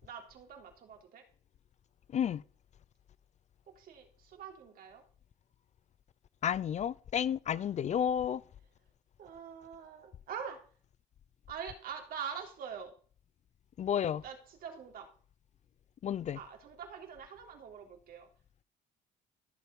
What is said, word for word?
나 정답 맞춰봐도 돼? 응. 혹시 수박인가요? 아니요. 땡. 아닌데요. 아, 아, 알, 아, 나 알았어요. 뭐요? 나 진짜 정답. 뭔데? 아, 정답하기 전에 하나만 더 물어볼게요.